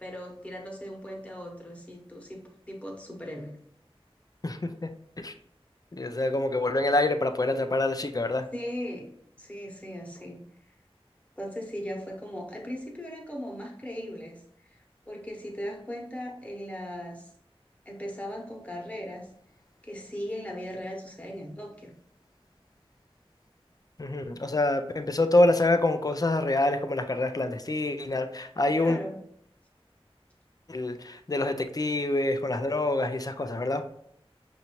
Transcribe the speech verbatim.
pero tirándose de un puente a otro, sí, tú, sí, tipo superhéroe. Y, o sea, como que vuelve en el aire para poder atrapar a la chica, ¿verdad? Sí, sí, sí, así. Entonces sí, ya fue como, al principio eran como más creíbles, porque si te das cuenta, en las, empezaban con carreras que sí en la vida real suceden en Tokio. Ujú. O sea, empezó toda la saga con cosas reales como las carreras clandestinas. Hay un Claro, el- de los detectives con las drogas y esas cosas, ¿verdad?